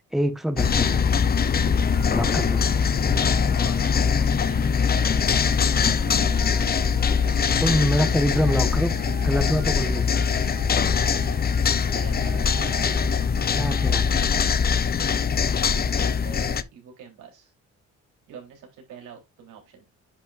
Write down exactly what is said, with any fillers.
एक सौ दस लॉक कर दो। तुम मेरा सेरिब्रम लॉक करो, गलत हुआ तो बोलिए। इवो कैंपस जो हमने सबसे पहला तुम्हें ऑप्शन